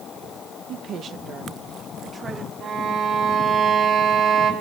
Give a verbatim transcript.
Be patient, darling. Try to...